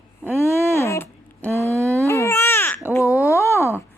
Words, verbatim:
เออเออโอ้